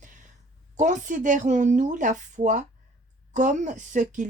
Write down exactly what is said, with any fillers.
Considérons-nous la foi comme ce qu'il